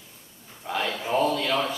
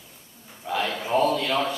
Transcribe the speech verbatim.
right? And all, you know,